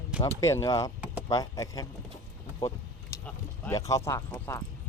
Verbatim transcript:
น้ำเปลี่ยนดีกว่าครับไปไอ้แข้งปดเดี๋ยวเข้าซากเข้าซาก